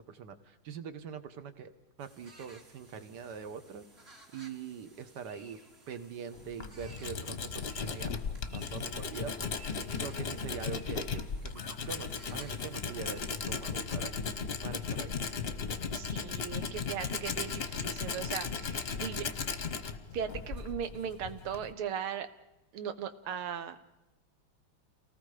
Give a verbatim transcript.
persona. Yo siento que es una persona que rapidito se encariña de otra y estar ahí pendiente y ver que de pronto se me tiene ya bastante por día. Creo que sí sería algo que, que, que yo no, a veces yo no tuviera el estómago para, para estar ahí. Sí, es que fíjate que es bien difícil, o sea, y yo- fíjate que me, me encantó llegar no, no, a